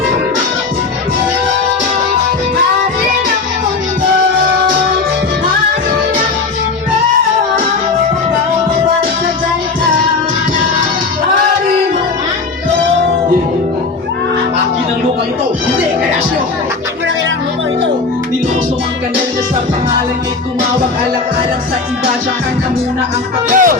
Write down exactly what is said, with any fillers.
Lupa ito, hindi, kaya siya ako na kailangan lupa ito. Nilosong ang kanila sa pangalan niya tumawag, alang-alang sa iba, siya ka na muna ang pag-